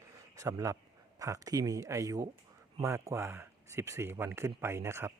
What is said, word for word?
สำหรับผักที่มีอายุมากกว่าสิบสี่วันขึ้นไปนะครับ